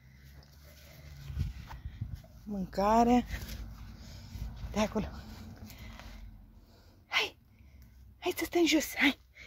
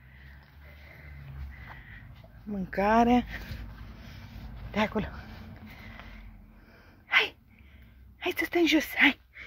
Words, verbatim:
Mâncarea. De acolo. Hai! Hai să stăm jos, hai!